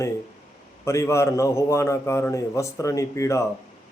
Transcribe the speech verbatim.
પરિવાર ન હોવાના કારણે વસ્ત્રની પીડા,